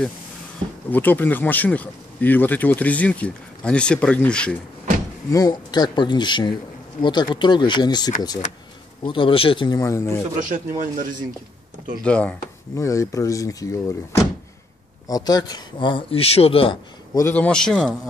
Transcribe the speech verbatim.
В утопленных машинах и вот эти вот резинки, они все прогнившие. Ну, как прогнившие? Вот так вот трогаешь, и они сыпятся. Вот обращайте внимание на Пусть это. обращать внимание на резинки тоже. Да, ну я и про резинки говорю. А так, а, еще да, вот эта машина,